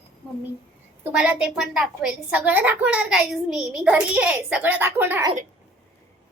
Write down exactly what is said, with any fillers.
Mummy तुम्हाला ते पण दाखवेल, सगळं दाखवणार गाईज. मी मी घरी आहे, सगळं दाखवणार.